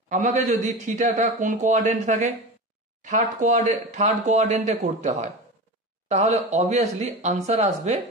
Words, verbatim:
আমাকে যদি থিটাটা কোন কোয়াড্রেন্ট থাকে, থার্ড কোয়াড্রেন্ট থার্ড কোয়াড্রেন্টে করতে হয়, তাহলে অবভিয়াসলি আনসার আসবে